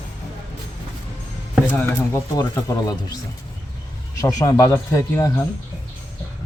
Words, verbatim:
এখানে দেখেন কত বড় একটা করলা ধরছে। সবসময় বাজার থেকে কিনা খান,